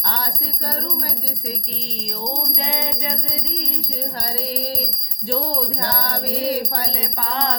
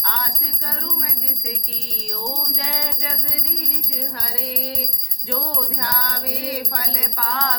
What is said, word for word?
आस करूं मैं जिसकी। ओम जय जगदीश हरे, जो ध्यावे फल पावे।